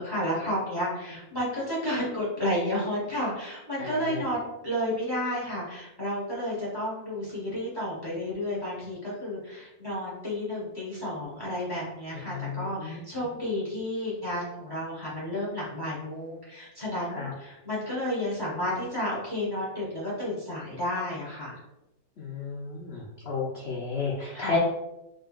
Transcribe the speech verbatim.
ค่ะแล้วคราวเนี้ยมันก็จะเกิดกรดไหลย้อนค่ะมันอก็เลยนอนาเลยไม่ได้ค่ะเราก็เลยจะต้องดูซีรีส์ต่อไปเรื่อยๆบางทีก็คือนอนตีหนึ่งตีสองอะไรแบบเนี้ยอืค่ะแต่ก็โชคมดีที่งานของเราอะค่ะมันเริ่มหลังบ่ายโมงฉะนั้นครับมันก็เลยยังสามารถที่จะโอเคนอนดึกแล้วก็ตื่นสายได้อะค่ะอืมโอเคถ้าค่ะ